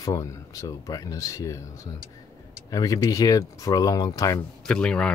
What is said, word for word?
phone. So brightness here. So, and we can be here for a long, long time fiddling around